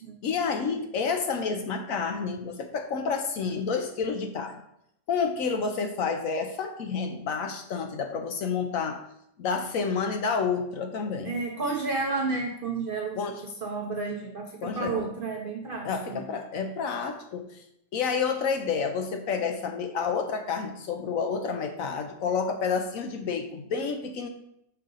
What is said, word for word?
E aí, essa mesma carne, você compra assim, dois quilos de carne. Com um quilo você faz essa, que rende bastante, dá para você montar da semana e da outra também. É, congela, né? Congela o que sobra e já fica para outra, é bem prático. Já fica pra, é prático. E aí, outra ideia, você pega essa, a outra carne que sobrou, a outra metade, coloca pedacinhos de bacon bem pequenininho